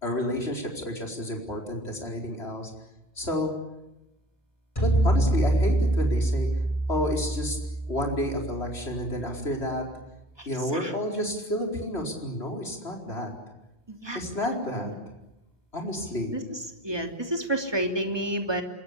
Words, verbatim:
our relationships are just as important as anything else. So, but honestly, I hate it when they say, oh, it's just one day of election, and then after that, you know, we're all just Filipinos. No, it's not that. It's Yes. not that. Honestly. This is yeah, this is frustrating me, but